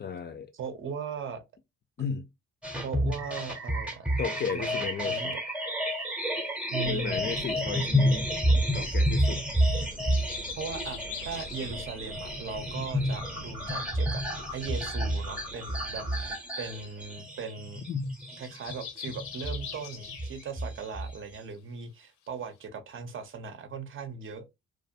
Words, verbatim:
ใช่เพราะว่าเพราะว่าอะไรอ่ะเก่าแก่ที่สุดในโลกครับเมืองไหนในสี่ช้อยส์นี้เก่าแก่ที่สุดเพราะว่าอ่ะถ้าเยรูซาเล็มอ่ะเราก็จะรู้จักเกี่ยวกับพระเยซูเนาะเป็นแบบเป็นเป็นคล้ายๆแบบฟีลแบบเริ่มต้นคริสตศักราชอะไรเงี้ยหรือมีประวัติเกี่ยวกับทางศาสนาค่อนข้างเยอะ